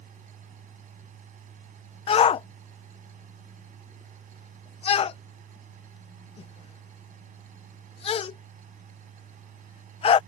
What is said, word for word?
Ah! Ah! Ah!